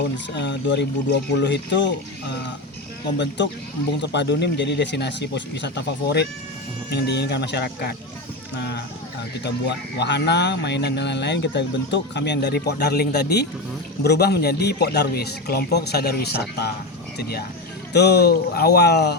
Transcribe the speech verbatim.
Tahun uh, dua ribu dua puluh itu uh, membentuk Embung Terpadu ini menjadi destinasi wisata favorit yang diinginkan masyarakat. Nah, uh, kita buat wahana, mainan dan lain-lain kita bentuk. Kami yang dari Pok Darling tadi uh-huh. berubah menjadi Pok Darwis, kelompok sadar wisata. Itu dia. Itu awal